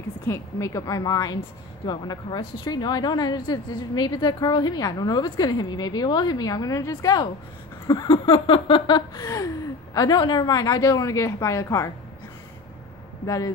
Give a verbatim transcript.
because I can't make up my mind. Do I want to cross the street? No, I don't. I just, just, maybe the car will hit me. I don't know if it's going to hit me. Maybe it will hit me. I'm going to just go. uh, no, never mind. I don't want to get hit by a car. That is